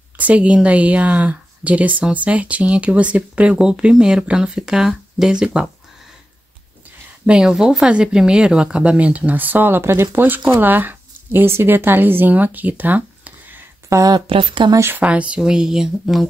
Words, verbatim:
seguindo aí a direção certinha que você pregou primeiro, para não ficar desigual. Bem, eu vou fazer primeiro o acabamento na sola, para depois colar esse detalhezinho aqui, tá? Para ficar mais fácil e não